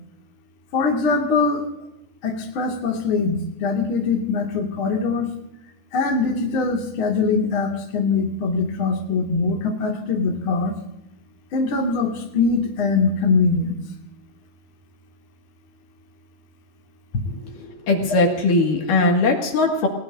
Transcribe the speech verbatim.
For example, express bus lanes, dedicated metro corridors, and digital scheduling apps can make public transport more competitive with cars in terms of speed and convenience. Exactly. And let's not forget